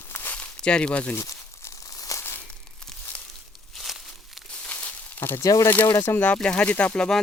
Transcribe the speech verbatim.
चारी बाजूनी. आता जेवढा जेवढा समजा आपल्या हद्दीत आपला बांध